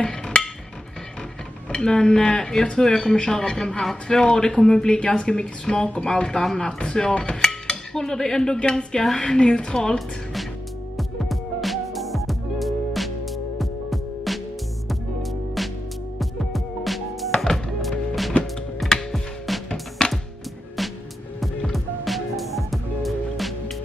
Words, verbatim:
Men eh, jag tror jag kommer köra på de här två. Och det kommer bli ganska mycket smak om allt annat. Så jag håller det ändå ganska neutralt.